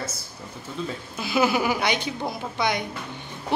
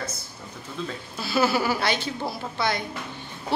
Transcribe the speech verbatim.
Então tá tudo bem. Ai, que bom, papai.